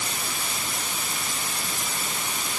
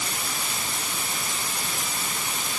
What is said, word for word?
(no speech)